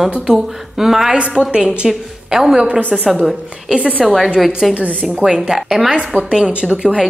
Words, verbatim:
AnTuTu, mais potente é o meu processador. Esse celular de oitocentos e cinquenta é mais potente do que o Redmi